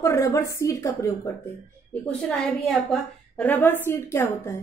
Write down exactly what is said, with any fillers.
और rubber seed का प्रयोग करते हैं। ये क्वेश्चन आया भी है आपका, रबर सीड क्या होता है।